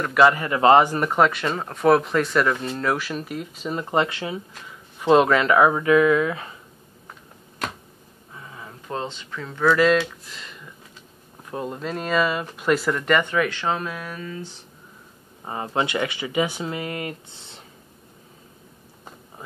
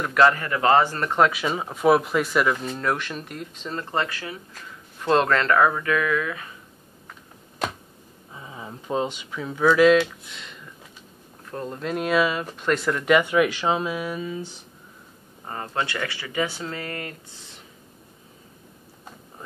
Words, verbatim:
of Godhead of Oz in the collection, a foil playset of Notion Thieves in the collection, foil Grand Arbiter, um, foil Supreme Verdict, foil Lavinia, playset of Deathrite Shamans, a uh, bunch of extra Decimates,